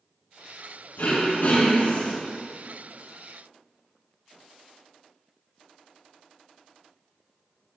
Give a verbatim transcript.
(no speech)